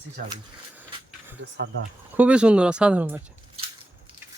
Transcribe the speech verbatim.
খুবই সুন্দর সাধারণ আছে।